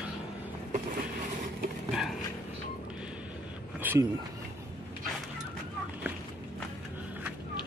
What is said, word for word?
Assim.